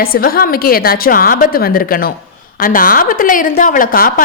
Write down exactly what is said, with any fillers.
சிவகாமிக்கு ஏதாச்சும் ஆபத்து வந்திருக்கணும். அந்த ஆபத்துல இருந்து அவளை காப்பா